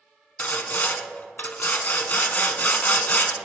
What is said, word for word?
(no speech)